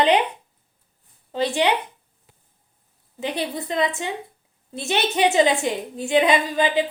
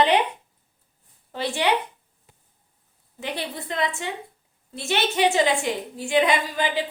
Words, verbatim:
তাহলে ওই যে দেখেই বুঝতে পারছেন নিজেই খেয়ে চলেছে নিজের হ্যাপি বার্থডে